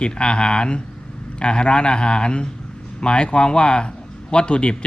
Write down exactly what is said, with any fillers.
กิจอาหารร้านอาหารหมายความว่าวัตถุดิบ